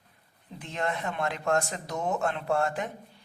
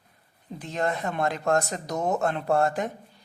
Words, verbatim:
दिया है हमारे पास दो अनुपात